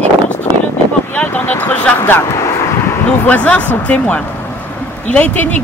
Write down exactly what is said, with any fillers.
et construit le mémorial dans notre jardin. Nos voisins sont témoins. Il a été négocié